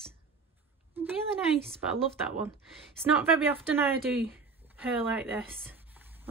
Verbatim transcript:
Really nice, but I love that one. It's not very often I do hair like this.